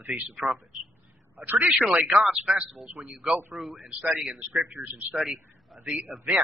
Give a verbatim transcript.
the Feast of Trumpets. Uh, traditionally, God's festivals, when you go through and study in the Scriptures and study uh, the event